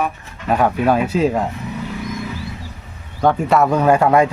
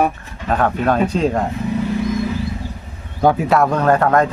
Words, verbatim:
นะครับพี่น้องเอฟซีก็รอติดตามเบิ่งรายทางราย